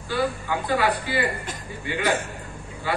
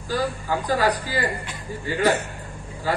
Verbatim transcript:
तर आमचं राजकीय वेगळं आहे.